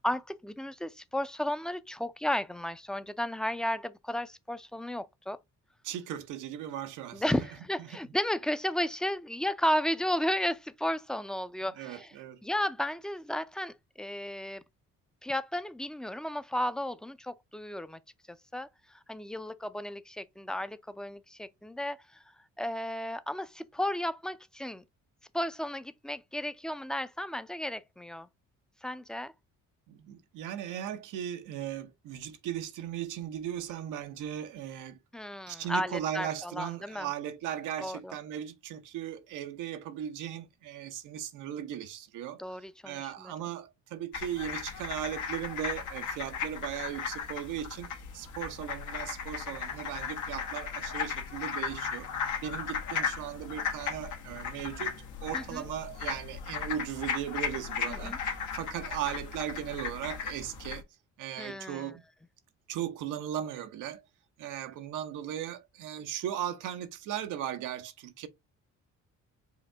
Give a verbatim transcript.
Artık günümüzde spor salonları çok yaygınlaştı. Önceden her yerde bu kadar spor salonu yoktu. Çiğ köfteci gibi var şu an. Değil mi? Köşe başı ya kahveci oluyor ya spor salonu oluyor. Evet, evet. Ya, bence zaten, eee, fiyatlarını bilmiyorum ama pahalı olduğunu çok duyuyorum açıkçası. Hani, yıllık abonelik şeklinde, aylık abonelik şeklinde. Eee, ama spor yapmak için spor salonuna gitmek gerekiyor mu dersen bence gerekmiyor. Sence? Yani, eğer ki, eee, vücut geliştirme için gidiyorsan bence, eee, Hımm, işini aletler falan kolaylaştıran değil mi? aletler Doğru. gerçekten mevcut. Çünkü evde yapabileceğin, eee, seni sınırlı geliştiriyor. Doğru, hiç Eee, onu düşünmedim. ama tabii ki yeni çıkan aletlerin de, eee, fiyatları bayağı yüksek olduğu için spor salonundan spor salonuna bence fiyatlar aşırı şekilde değişiyor. Benim gittiğim şu anda bir tane, eee, mevcut. Hı hı. Ortalama, yani, en ucuzu diyebiliriz Hı burada. hı. Fakat aletler genel olarak eski. Eee, Hımm. çoğu çoğu kullanılamıyor bile. Eee, bundan dolayı, eee, şu alternatifler de var gerçi Türkiye